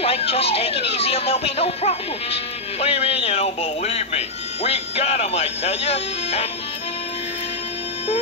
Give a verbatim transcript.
Like, just take it easy and there'll be no problems. What do you mean you don't believe me? We got him, I tell you. And